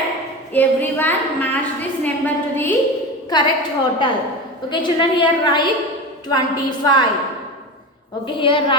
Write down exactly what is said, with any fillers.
everyone match this number to the correct hotel. Okay children, here write twenty-five. Okay, here write